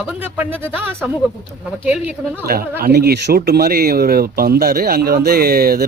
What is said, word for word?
அவங்க பண்ணதுதான் சமூக குற்றம். நம்ம கேள்வி கேட்கணும்னா அன்னைக்கு ஷூட் மாதிரி ஒரு வந்தாரு, அங்க வந்து